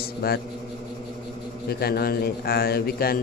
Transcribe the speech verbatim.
but we can only uh, we can